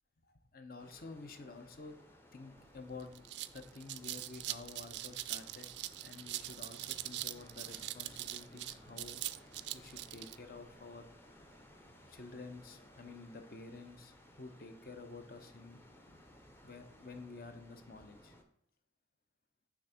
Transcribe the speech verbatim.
And also we should also think about the thing where we have also started, and we should also think about the responsibilities how we should take care of our children's, I mean the parents who take care about us in when, when we are in the small age.